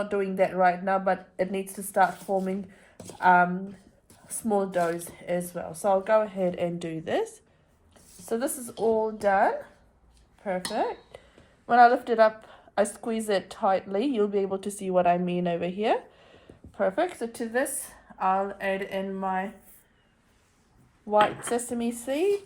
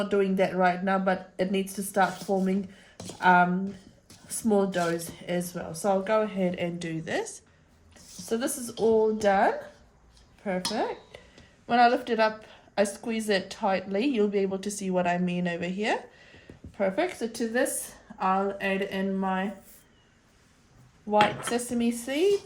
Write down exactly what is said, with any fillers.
not doing that right now, but it needs to start forming um, small doughs as well. So I'll go ahead and do this. So this is all done. Perfect. When I lift it up, I squeeze it tightly. You'll be able to see what I mean over here. Perfect. So to this, I'll add in my white sesame seed.